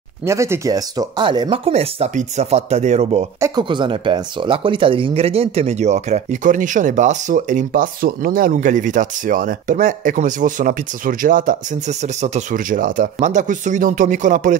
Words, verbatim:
Mi avete chiesto: Ale, ma com'è sta pizza fatta dai robot? Ecco cosa ne penso. La qualità degli ingredienti è mediocre, il cornicione è basso e l'impasto non è a lunga lievitazione. Per me è come se fosse una pizza surgelata senza essere stata surgelata. Manda questo video a un tuo amico napoletano